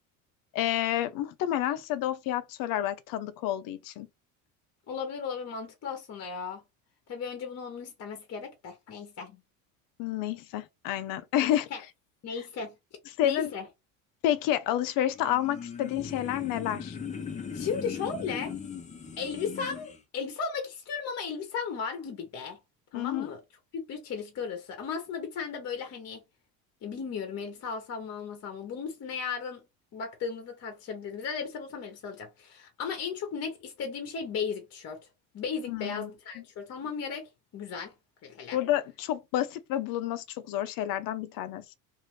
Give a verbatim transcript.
Eee, muhtemelen size de o fiyat söyler belki tanıdık olduğu için. Olabilir olabilir mantıklı aslında ya. Tabii önce bunu onun istemesi gerek de. Neyse. Neyse, aynen. Neyse. Senin Neyse. peki alışverişte almak istediğin şeyler neler? Şimdi şöyle elbisem, elbise almak istiyorum ama elbisem var gibi de. Hı Tamam hı. mı? Çok büyük bir çelişki orası. Ama aslında bir tane de böyle hani ya bilmiyorum elbise alsam mı almasam mı. Bunun üstüne yarın baktığımızda tartışabiliriz. Güzel elbise bulsam elbise alacağım. Ama en çok net istediğim şey basic tişört. Basic beyaz Hmm. bir tane tişört almam gerek. Güzel. Kaliteli. Burada çok basit ve bulunması çok zor şeylerden bir tanesi.